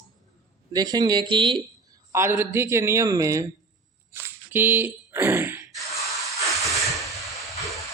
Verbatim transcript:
देखेंगे कि आज वृद्धि के नियम में कि